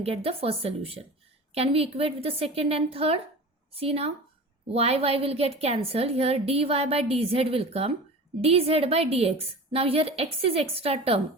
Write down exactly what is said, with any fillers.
get the first solution. Can we equate with the second and third? See now, y, y will get cancelled. Here dy by dz will come, dz by dx. Now here x is extra term.